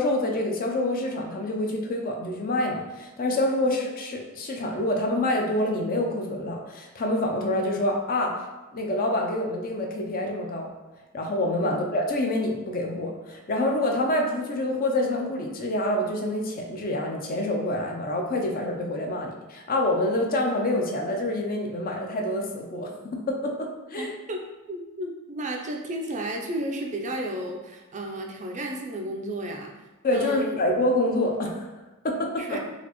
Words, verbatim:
售在这个销售货市场，他们就会去推广，就去卖嘛。但是销售货市市市场，如果他们卖的多了，你没有库存了，他们反过头来就说啊，那个老板给我们定的 K P I 这么高，然后我们满足不了，就因为你不给货。然后如果他卖不出去，这个货在仓库里质押了，就相当于钱质押，你钱收回来嘛，然后会计反手就回来骂你啊，我们的账上没有钱了，就是因为你们买了太多的死货。那这听起来确实是比较有呃挑战性的工作呀。对，就是甩锅工作。是。